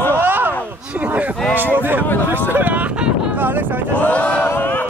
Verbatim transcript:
说不，是啊，看 Alex 还真是。